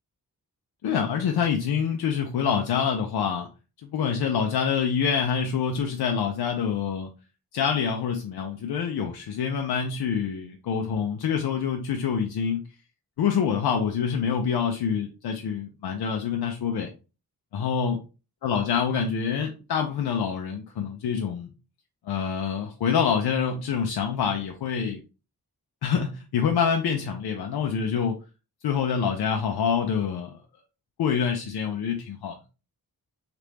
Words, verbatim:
对啊，而且他已经就是回老家了的话，就不管是老家的医院，还是说就是在老家的家里啊，或者怎么样，我觉得有时间慢慢去沟通，这个时候就就就已经如果是我的话，我觉得是没有必要去再去瞒着了，就跟他说呗。然后到老家，我感觉大部分的老人可能这种，呃，回到老家的这种这种想法也会也会慢慢变强烈吧。那我觉得就最后在老家好好的过一段时间，我觉得挺好的。